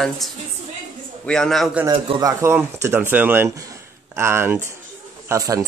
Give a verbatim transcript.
And we are now gonna go back home to Dunfermline and have fun.